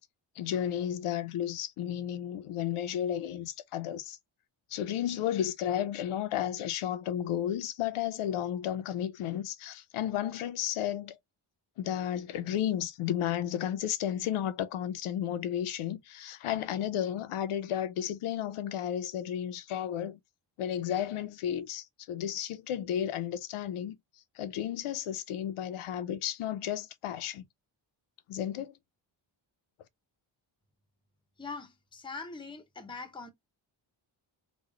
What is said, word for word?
journeys that lose meaning when measured against others. So dreams were described not as a short-term goals but as a long-term commitments. And one friend said that dreams demand the consistency, not a constant motivation. And another added that discipline often carries the dreams forward when excitement fades. So this shifted their understanding that dreams are sustained by the habits, not just passion, isn't it? Yeah, Sam leaned back on